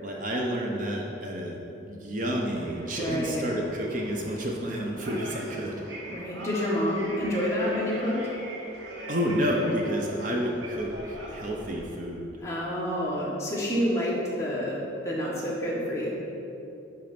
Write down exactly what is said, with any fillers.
Like, I learned that at a young age and Right. started cooking as much of my own food as I could. Right. Did your mom enjoy that when you cooked? Oh, no, because I would cook healthy food. Oh, so she liked the the not so good for you.